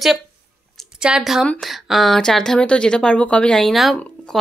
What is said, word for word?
চার ধাম চার ধামে তো যেতে পারবো কবে জানি না,